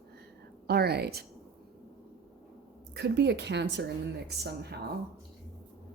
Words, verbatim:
All right. Could be a Cancer in the mix somehow.